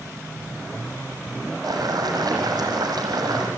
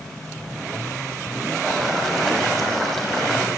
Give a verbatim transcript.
(no speech)